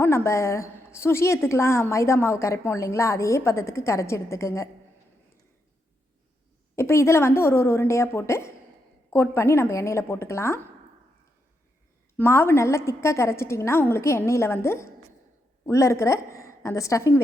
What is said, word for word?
நம்ம சுஷியத்துக்கெலாம் மைதா மாவு கரைப்போம் இல்லைங்களா, அதே பதத்துக்கு கரைச்சி எடுத்துக்கோங்க. இப்போ இதில் வந்து ஒரு ஒரு உருண்டையாக போட்டு கோட் பண்ணி நம்ம எண்ணெயில் போட்டுக்கலாம். மாவு நல்லா திக்காக கரைச்சிட்டிங்கன்னா உங்களுக்கு எண்ணெயில் வந்து உள்ளே இருக்கிற அந்த ஸ்டஃபிங்